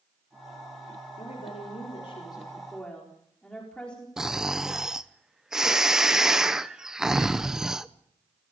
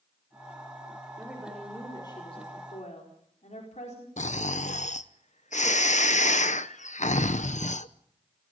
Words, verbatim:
Everybody knew that she was a trefoil, and her presence...